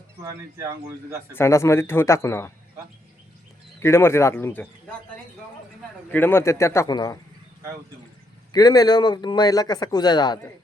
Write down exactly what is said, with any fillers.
संडास मध्ये ठेवून टाकू ना. किडे मरतात आतलं तुमचं. किडे मरतात त्यात टाकू ना. किडे मेल्यावर मग महिला कसा कुजायचा आत.